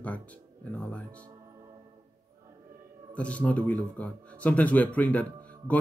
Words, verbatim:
impact in our lives. That is not the will of God. Sometimes we are praying that God